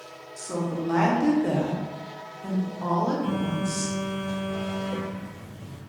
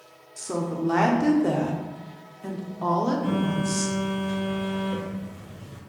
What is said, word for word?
So the lad did that, and all at once,